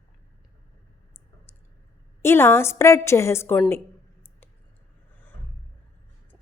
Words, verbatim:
ఇలా స్ప్రెడ్ చేసేసుకోండి.